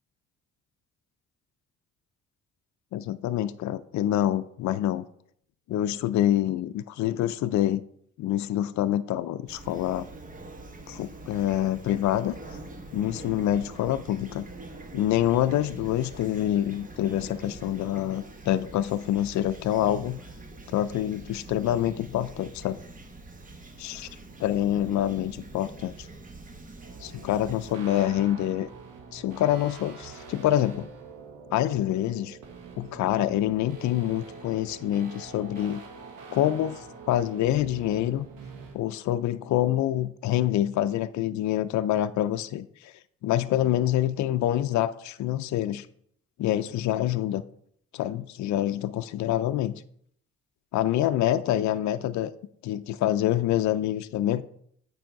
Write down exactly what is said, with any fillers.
Exatamente, cara. Eu não, mas não. Eu estudei, inclusive eu estudei no ensino fundamental, escola fu- eh, privada, e no ensino médio, escola pública. Nenhuma das duas teve, teve essa questão da, da educação financeira, que é algo que eu acredito extremamente importante, sabe? Extremamente importante. Se o cara não souber render, se o cara não souber, tipo, por exemplo, às vezes o cara ele nem tem muito conhecimento sobre como fazer dinheiro ou sobre como render, fazer aquele dinheiro trabalhar para você. Mas pelo menos ele tem bons hábitos financeiros. E aí isso já ajuda, sabe? Isso já ajuda consideravelmente. A minha meta e a meta da- de, de fazer os meus amigos também.